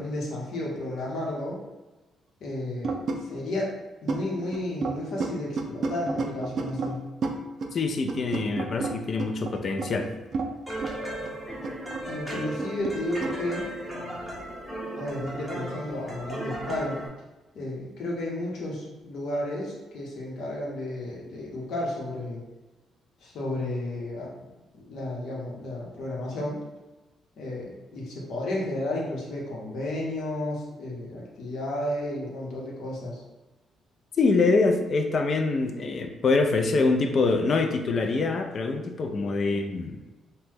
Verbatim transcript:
un desafío programarlo, eh, sería muy, muy, muy fácil de explotar una aplicación así. Sí, sí, tiene, me parece que tiene mucho potencial. Inclusive te digo que, obviamente pensando a nivel escala, eh, creo que hay muchos lugares que se encargan de, de educar sobre, sobre la, digamos, la programación, eh, y se podrían generar inclusive convenios, eh, actividades y un montón de cosas. Sí, la idea es, es también eh, poder ofrecer algún tipo de, no de titularidad, pero algún tipo como de